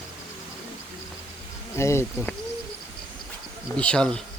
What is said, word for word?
এই তো বিশাল